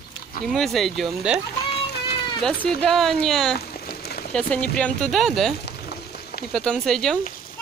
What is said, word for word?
И мы зайдем, да? До свидания. Сейчас они прям туда, да? И потом зайдем?